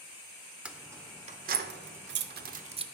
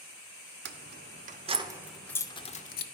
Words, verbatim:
(no speech)